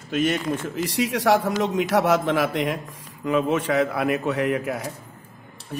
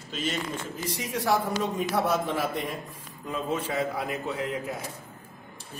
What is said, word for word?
तो ये एक मुश्किल, इसी के साथ हम लोग मीठा भात बनाते हैं, वो शायद आने को है या क्या है।